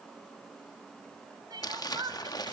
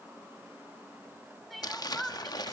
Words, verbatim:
(no speech)